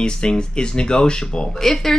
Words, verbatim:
these things is negotiable. If there's